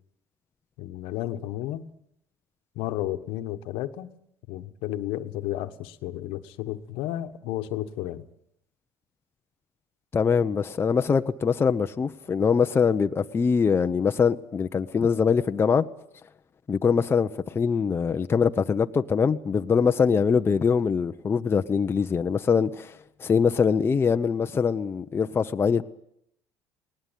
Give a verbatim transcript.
الملامح عموما مرة واثنين وثلاثة، وبالتالي بيقدر يعرف الصورة، يقول لك الصورة ده هو صورة فلان. تمام. بس انا مثلا كنت مثلا بشوف ان هو مثلا بيبقى فيه، يعني مثلا كان في ناس زمايلي في الجامعه بيكونوا مثلا فاتحين آه، الكاميرا بتاعت اللابتوب، تمام، بيفضلوا مثلا يعملوا بايديهم الحروف بتاعت الانجليزي، يعني مثلا زي مثلا ايه، يعمل مثلا يرفع صباعين